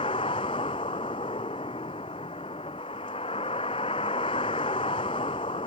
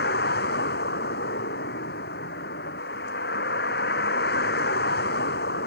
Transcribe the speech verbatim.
(no speech)